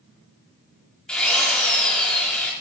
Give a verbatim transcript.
(no speech)